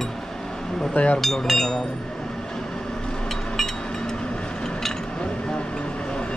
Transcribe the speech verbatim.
पता यार ब्लॉड में लगा